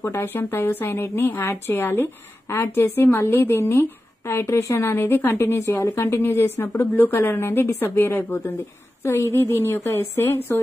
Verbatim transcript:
Potassium thiocyanate ని add చేయాలి. Add చేసి మళ్ళీ దీన్ని టైట్రేషన్ అనేది కంటిన్యూ చేయాలి. కంటిన్యూ చేసినప్పుడు బ్లూ కలర్ అనేది డిసపియర్ అయిపోతుంది. సో ఇది దీని యొక్క ఎస్సే. సో